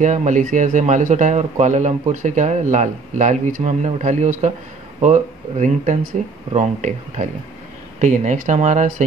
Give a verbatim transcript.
Malaysia से मालिस उठाया और कुआलालंपुर से क्या है, लाल लाल बीच में हमने उठा लिया उसका, और रिंगटन से रोंगटे उठा लिया। ठीक है, नेक्स्ट हमारा